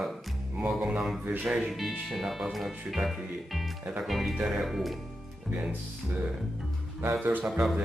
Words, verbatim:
mogą nam wyrzeźbić na paznokciu taki, taką literę U, więc no ale to już naprawdę